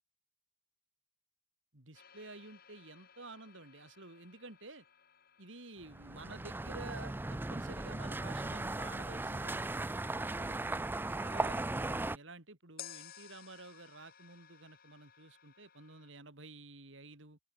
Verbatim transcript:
Display అయ్యుంటే ఎంతో ఆనందం అండి. అసలు ఎందుకంటే, ఇది మన దగ్గర తప్పనిసరిగా మన విషయం ఎలా అంటే ఇప్పుడు 'ఎన్టీ రామారావు' గారు రాకముందు గనక మనం చూసుకుంటే పంతొమ్మిది వందల ఎనభై ఐదు